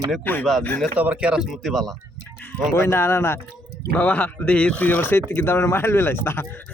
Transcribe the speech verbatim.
নে কইবা দিনে তো আবার কেরাস মুতি বালা ওই না না না বাবা দেখি তুই আবার সেই কিন্তু আমরা মাইল বেলাইস না